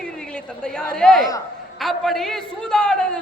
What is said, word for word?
தந்தையாரே அப்படி சூதாட